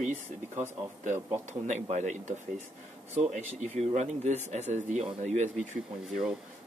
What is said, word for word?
increase because of the bottleneck by the interface. So actually, if you're running this S S D on a U S B three point oh,